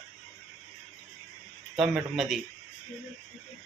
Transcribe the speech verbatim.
कमेंटमध्ये